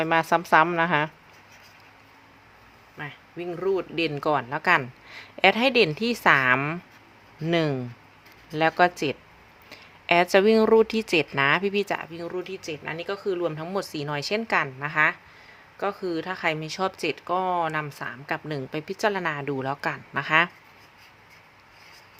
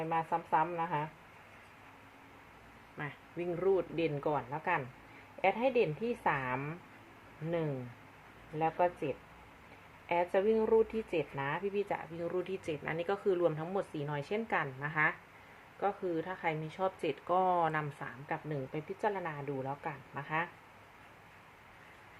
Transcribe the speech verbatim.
มาซ้ำๆนะคะมาวิ่งรูดเด่นก่อนแล้วกันแอดให้เด่นที่สามหนึ่งแล้วก็เจ็ดแอดจะวิ่งรูดที่เจ็ดนะพี่ๆจะวิ่งรูดที่เจ็ดอันนี้ก็คือรวมทั้งหมดสี่หน่วยเช่นกันนะคะก็คือถ้าใครไม่ชอบเจ็ดก็นำสามกับหนึ่งไปพิจารณาดูแล้วกันนะคะ